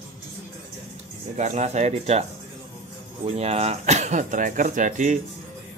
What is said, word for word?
Ini karena saya tidak punya tracker, jadi